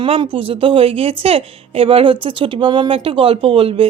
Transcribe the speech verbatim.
মামাম পুজো তো হয়ে গিয়েছে, এবার হচ্ছে ছোটি মামাম একটা গল্প বলবে।